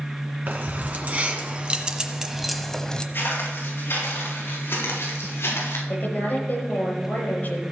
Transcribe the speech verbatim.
Effettivamente il mondo, quello è il